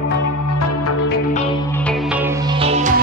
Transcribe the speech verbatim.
(no speech)